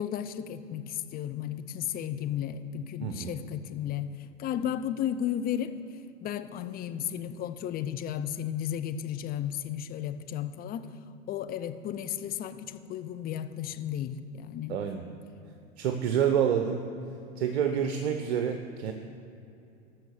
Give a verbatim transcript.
yoldaşlık etmek istiyorum. Hani bütün sevgimle, bütün Hı. şefkatimle. Galiba bu duyguyu verip ben anneyim, seni kontrol edeceğim, seni dize getireceğim, seni şöyle yapacağım falan. O evet bu nesle sanki çok uygun bir yaklaşım değil yani. Aynen. Çok güzel bağladın. Tekrar görüşmek üzere.